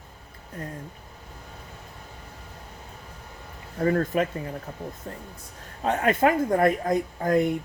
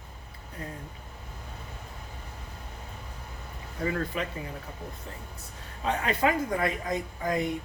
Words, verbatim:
And I've been reflecting on a couple of things. I, I find that I, I, I